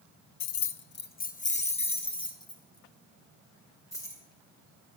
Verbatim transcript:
(no speech)